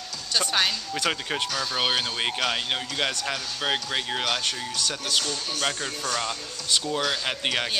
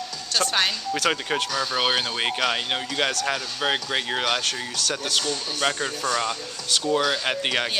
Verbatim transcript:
Just fine. We talked to Coach Murph earlier in the week. Uh, you know, you guys had a very great year last year. You set the school record for uh, score at the uh, yeah.